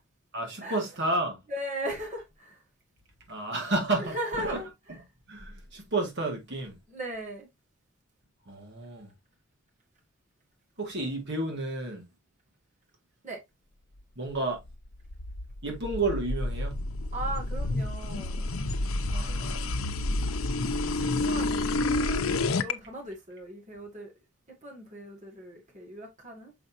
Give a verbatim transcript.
아, 슈퍼스타. 네. 아, 슈퍼스타 느낌. 네. 어. 혹시 이 배우는 네. 뭔가 예쁜 걸로 유명해요? 아, 그럼요. 이런 단어도 있어요. 이 배우들, 예쁜 배우들을 이렇게 요약하는